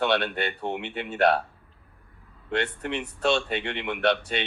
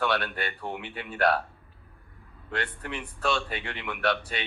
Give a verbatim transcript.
작성하는 데 도움이 됩니다. 웨스트민스터 대교리문답 제이